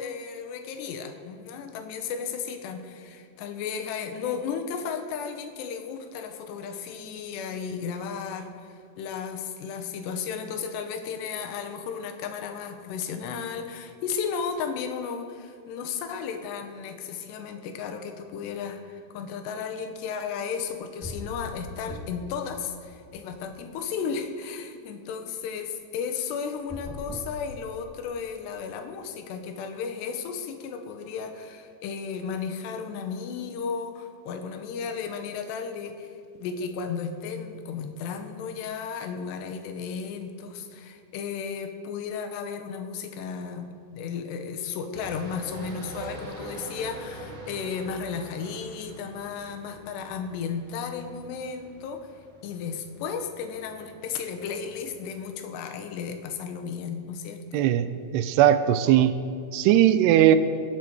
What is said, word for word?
eh, requeridas, ¿no? También se necesitan. Tal vez hay, no, nunca falta alguien que le gusta la fotografía y grabar las, las situaciones, entonces tal vez tiene a, a lo mejor una cámara más profesional, y si no, también uno no sale tan excesivamente caro que tú pudieras contratar a alguien que haga eso, porque si no, estar en todas es bastante imposible. Entonces eso es una cosa, y lo otro es la de la música, que tal vez eso sí que lo podría eh, manejar un amigo o alguna amiga, de manera tal de, de que cuando estén como entrando ya al lugar ahí de eventos, eh, pudiera haber una música, el, eh, su, claro, más o menos suave, como tú decías, eh, más relajadita, más, más para ambientar el momento, y después tener una especie de playlist de mucho baile, de pasarlo bien, ¿no es cierto? Eh, exacto, sí. Sí, eh,